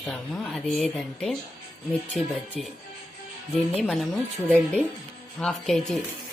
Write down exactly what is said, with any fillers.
చేస్తాము. అది ఏదంటే మిర్చి బజ్జీ. దీన్ని మనము చూడండి హాఫ్ కేజీ